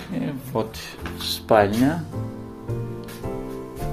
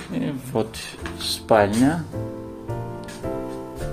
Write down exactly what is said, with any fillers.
Вот спальня.